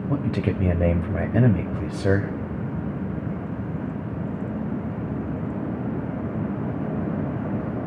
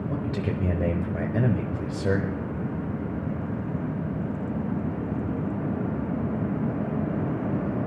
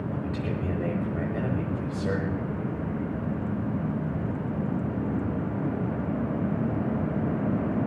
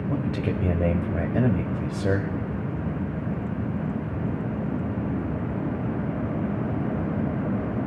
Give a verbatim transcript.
Want me to get me a name for my enemy, please, sir?